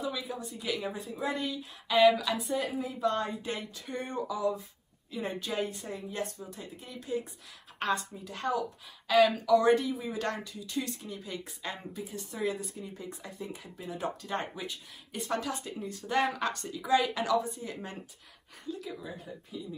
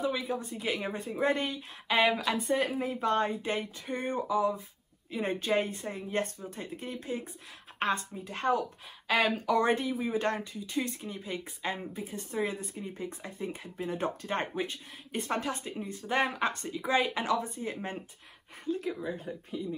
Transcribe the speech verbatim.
The week obviously getting everything ready, um, and certainly by day two of, you know, Jay saying yes, we'll take the guinea pigs, asked me to help, um, already we were down to two skinny pigs, um, because three of the skinny pigs I think had been adopted out, which is fantastic news for them, absolutely great. And obviously it meant, look at Rolo peeing.